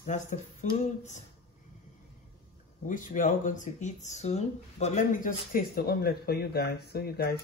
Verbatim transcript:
That's the food which we are all going to eat soon. But let me just taste the omelet for you guys so you guys